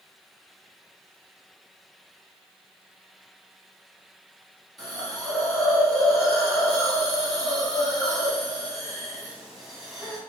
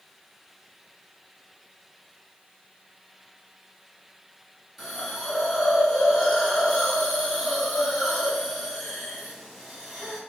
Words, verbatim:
(no speech)